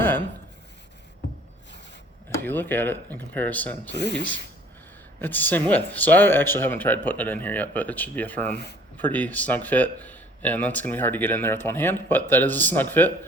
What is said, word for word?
then, if you look at it in comparison to these, it's the same width. So I actually haven't tried putting it in here yet, but it should be a firm, pretty snug fit. And that's gonna be hard to get in there with one hand, but that is a snug fit.